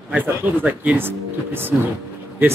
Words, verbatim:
mas a todos aqueles que precisam